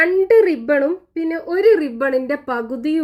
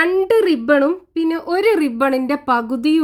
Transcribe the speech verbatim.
രണ്ട് റിബണും പിന്നെ ഒരു റിബണിൻ്റെ പകുതിയും